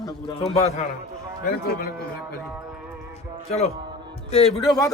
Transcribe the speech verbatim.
ਤੁੰਬਾ ਥਾਣਾ ਬਿਲਕੁਲ ਬਿਲਕੁਲ ਬਿਲਕੁਲ ਜੀ। ਚਲੋ ਤੇ ਵੀਡੀਓ ਬਾਅਦ